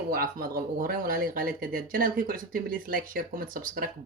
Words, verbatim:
وعافمad qabo ugu horreyn walaalay qaalid ka diyaad channelkii ku cusubtay please like share comment subscribe